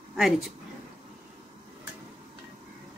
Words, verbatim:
അരിച്ചു.